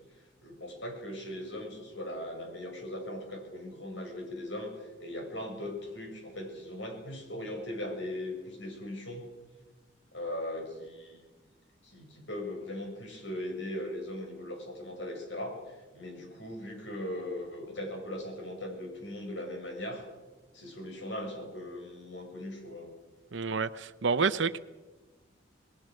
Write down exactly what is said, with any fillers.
Je pense pas que chez les hommes ce soit la, la meilleure chose à faire, en tout cas pour une grande majorité des hommes. Et il y a plein d'autres trucs, en fait, qui vont être plus orientés vers des, plus des solutions euh, qui, qui, qui peuvent vraiment plus aider les hommes au niveau de leur santé mentale, et cetera. Mais du coup, vu que euh, on traite un peu la santé mentale de tout le monde de la même manière, ces solutions-là, elles sont un peu moins connues, je trouve. Mm, ouais. Bah, en vrai, c'est vrai que